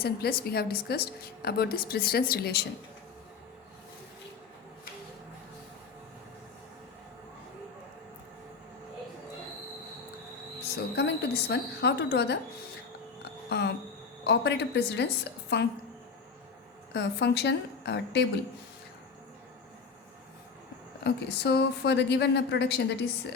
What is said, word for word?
And plus we have discussed about this precedence relation. So coming to this one, how to draw the uh, operator precedence fun uh, function uh, table. Okay, so for the given uh, production, that is